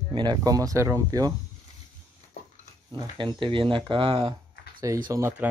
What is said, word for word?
Mira cómo se rompió. La gente viene acá, se hizo una tranca.